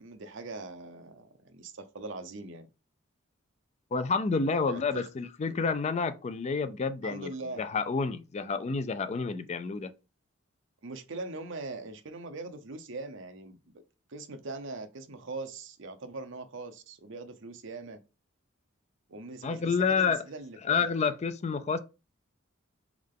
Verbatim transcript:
دي حاجة يعني استغفر الله العظيم يعني. والحمد لله والله، انت بس الفكرة إن أنا الكلية بجد الحمد يعني لله. زهقوني زهقوني زهقوني من اللي بيعملوه ده. المشكلة ان هم المشكلة ان هم بياخدوا فلوس ياما يعني. القسم بتاعنا قسم خاص، يعتبر ان هو خاص وبياخدوا فلوس ياما، ومش مش أغلى بيستغل الناس كده اللي فاهمة. أغلى قسم خاص